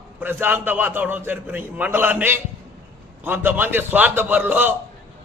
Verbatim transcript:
ప్రశాంత వాతావరణం జరిపిన ఈ మండలాన్ని కొంతమంది స్వార్థపరులు